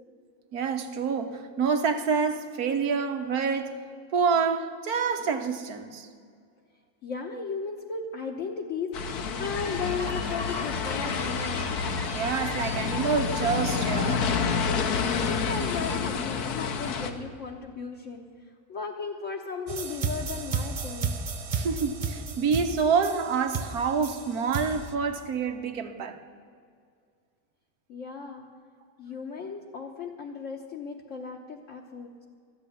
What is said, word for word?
Yes, true. No success, failure, rich, poor, just existence. Yeah, humans build identities and then society prepares them. Yes, like animals just yeah. And then again, I could value contribution, working for something bigger than myself. We shows us how small efforts create big impact. Yeah, humans often underestimate collective efforts.